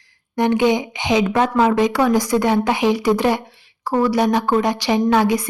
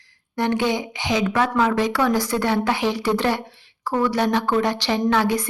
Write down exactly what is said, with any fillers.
ನನಗೆ ಹೆಡ್ ಬಾತ್ ಮಾಡಬೇಕು ಅನ್ನಿಸ್ತಿದೆ ಅಂತ ಹೇಳ್ತಿದ್ರೆ ಕೂದಲನ್ನ ಕೂಡ ಚೆನ್ನಾಗಿ